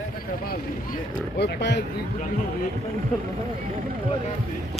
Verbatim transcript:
ਓਏ ਭੈਣ ਦੀ ਕੁੜੀ ਹੋ ਗਈ